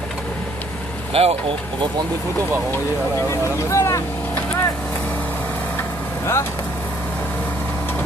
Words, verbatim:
Ah, on, on va prendre des photos, on va renvoyer à la, à la meuf. Là. Hein?